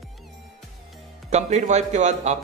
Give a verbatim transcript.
complete wipe के बाद आप